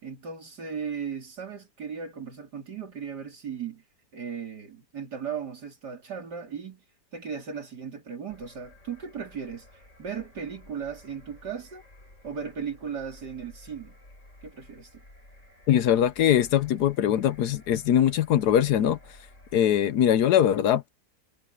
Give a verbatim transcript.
Entonces, ¿sabes? Quería conversar contigo, quería ver si eh, entablábamos esta charla y te quería hacer la siguiente pregunta. O sea, ¿tú qué prefieres? ¿Ver películas en tu casa o ver películas en el cine? ¿Qué prefieres tú? Y es verdad que este tipo de preguntas pues es- tiene muchas controversias, ¿no? Eh, mira, yo la verdad